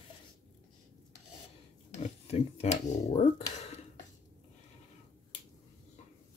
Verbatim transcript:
I think that will work.